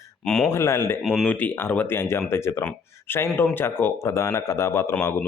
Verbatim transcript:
മോഹൻലാലിൻ്റെ മുന്നൂറ്റി അറുപത്തി അഞ്ചാമത്തെ ചിത്രം. ഷൈൻ ടോം ചാക്കോ പ്രധാന കഥാപാത്രമാകുന്നു.